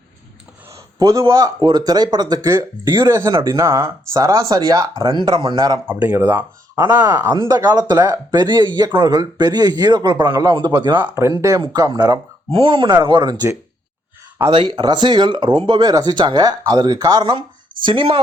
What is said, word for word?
பொதுவாக ஒரு திரைப்படத்துக்கு டியூரேஷன் அப்படின்னா சராசரியாக ரெண்டரை மணி நேரம் அப்படிங்கிறது தான். ஆனால் அந்த காலத்தில் பெரிய இயக்குநர்கள் பெரிய ஹீரோக்கள் படங்கள்லாம் வந்து பார்த்திங்கன்னா ரெண்டே முக்கால் மணி நேரம் மூணு மணி நேரம் கூட இருந்துச்சு. அதை ரசிகர்கள் ரொம்பவே ரசித்தாங்க. அதற்கு காரணம் சினிமா